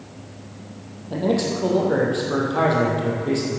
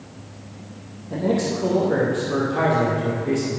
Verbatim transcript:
An ex-coworker spurred tires length to increase in